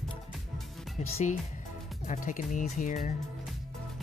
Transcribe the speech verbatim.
You see, I've taken these here,